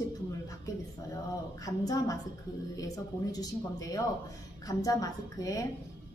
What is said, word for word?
제품을 받게 됐어요. 감자 마스크에서 보내주신 건데요. 감자 마스크에